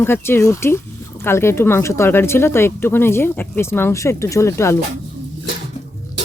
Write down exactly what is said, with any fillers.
খাচ্ছি রুটি, কালকে একটু মাংস তরকারি ছিল তো একটুখানি, যে এক পিস মাংস, একটু ঝোল, একটু আলু।